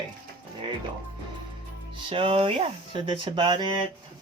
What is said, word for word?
Okay, there you go. So yeah, so that's about it.